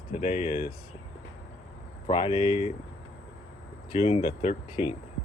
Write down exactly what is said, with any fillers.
Today is Friday, June the thirteenth,